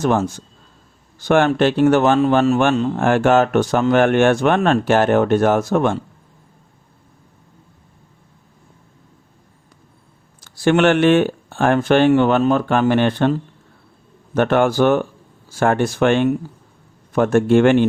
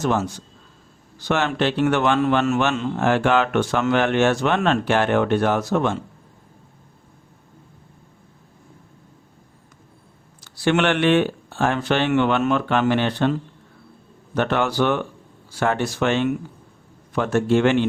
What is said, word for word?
ones. So I am taking the one, one, one. I got some value as one and carry out is also one. Similarly, I am showing one more combination that also satisfying for the given